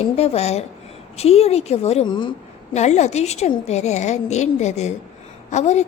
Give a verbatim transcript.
என்பவர் சீரடிக்கு வரும் நல்ல அதிர்ஷ்டம் பெற நேர்ந்தது. அவருக்கு